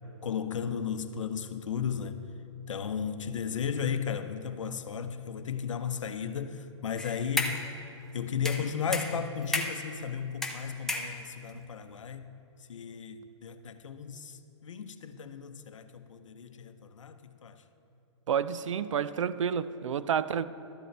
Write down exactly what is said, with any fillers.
colocando nos planos futuros, né? Então, te desejo aí, cara, muita boa sorte. Eu vou ter que dar uma saída, mas aí eu queria continuar esse papo contigo, assim, saber um pouco mais como é estudar no Paraguai. Se daqui a uns vinte, trinta minutos, será que eu poderia te retornar? O que que tu acha? Pode sim, pode tranquilo. Eu vou estar